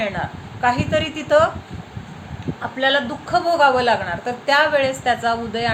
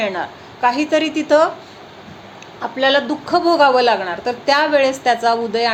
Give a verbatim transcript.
येणार, काहीतरी तिथं आपल्याला दुःख भोगावं लागणार, तर त्यावेळेस त्याचा उदय